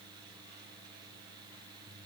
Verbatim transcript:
(no speech)